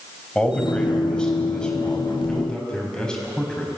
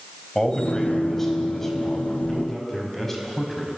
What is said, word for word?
All the great artists of this war were built up their best portrait